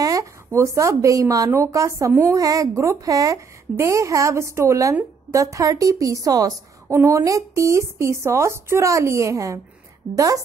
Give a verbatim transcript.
है वो सब बेईमानों का समूह है, ग्रुप है। They have stolen the thirty पीसॉस, उन्होंने तीस पीसॉस चुरा लिए हैं। दस